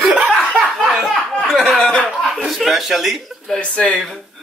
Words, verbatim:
Especially? They save.